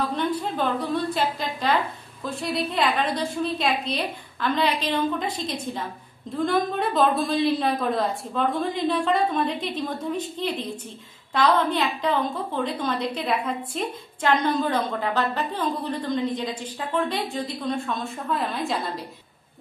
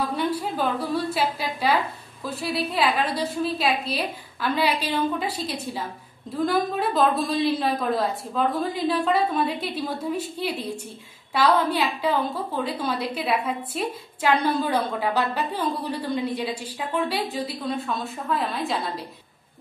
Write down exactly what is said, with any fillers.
ভগ্নাংশের বর্গমূল চ্যাপ্টারটার কোষে দেখে এগারো দশমিক একে আমরা একের অঙ্কটা শিখেছিলাম। দু নম্বরে বর্গমূল নির্ণয় করো আছে। বর্গমূল নির্ণয় করা তোমাদেরকে ইতিমধ্যে আমি শিখিয়ে দিয়েছি, তাও আমি একটা অঙ্ক করে তোমাদেরকে দেখাচ্ছি, চার নম্বর অঙ্কটা। বাদ বাকি অঙ্কগুলো তোমরা নিজেরা চেষ্টা করবে, যদি কোনো সমস্যা হয় আমায় জানাবে।